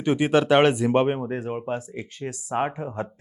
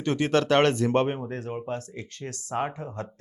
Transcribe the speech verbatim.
होती तर त्यावेळेस झिम्बाब्वेमध्ये जवळपास एकशे साठ हत्या